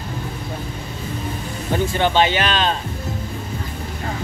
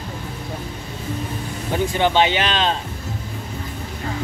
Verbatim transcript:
Bandung Surabaya